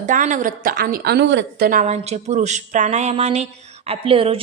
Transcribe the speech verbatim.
दानवृत्त आणि अनुवृत्त नावांचे पुरुष प्राणायामाने आपले रोज